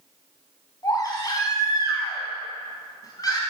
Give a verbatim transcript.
(no speech)